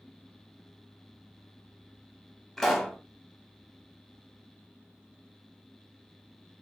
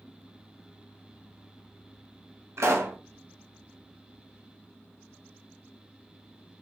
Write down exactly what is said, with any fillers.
(no speech)